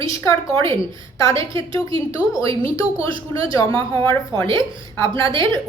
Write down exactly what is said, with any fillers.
পরিষ্কার করেন তাদের ক্ষেত্রেও কিন্তু ওই মৃত কোষগুলো জমা হওয়ার ফলে আপনাদের